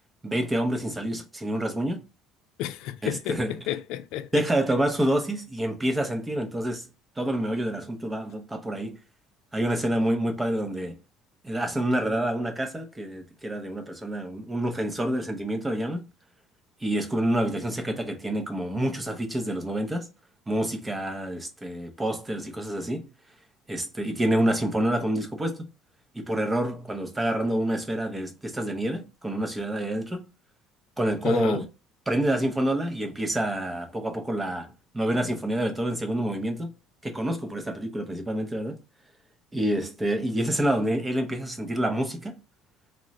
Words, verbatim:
veinte hombres sin salir sin un rasguño, este, deja de tomar su dosis y empieza a sentir. Entonces, todo el meollo del asunto va, va por ahí. Hay una escena muy, muy padre donde hacen una redada a una casa que, que era de una persona, un, un ofensor del sentimiento, le llaman, y descubren una habitación secreta que tiene como muchos afiches de los noventas, música, este, pósters y cosas así, este, y tiene una sinfonora con un disco puesto. Y por error, cuando está agarrando una esfera de, de estas de nieve, con una ciudad ahí adentro, con el codo Ajá. prende la sinfonola y empieza poco a poco la novena sinfonía de Beethoven en segundo movimiento, que conozco por esta película principalmente, ¿verdad? Y, este, y esa escena donde él empieza a sentir la música,